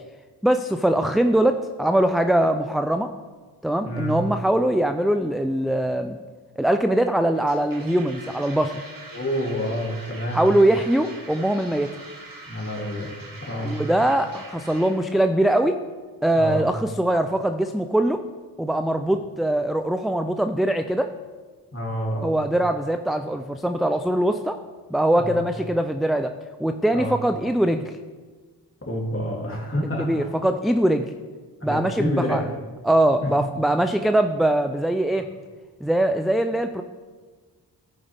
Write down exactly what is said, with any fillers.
بس فالاخين دولت عملوا حاجه محرمه، تمام، ان هم حاولوا يعملوا الالكيمي ديت على ال على الهيومنز، على البشر. اوه حاولوا يحيوا امهم الميته. وده حصل لهم مشكله كبيره قوي. آه الاخ الصغير فقد جسمه كله وبقى مربوط، آه روحه مربوطه بدرع كده. هو درع زي بتاع الفرسان بتاع العصور الوسطى، بقى هو كده ماشي كده في الدرع ده. والتاني فقد ايد ورجل. اوبا الكبير فقد ايد ورجل، بقى ماشي ببحر. اه بقى, بقى ماشي كده بزي ايه، زي زي اللي هي